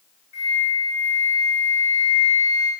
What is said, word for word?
(no speech)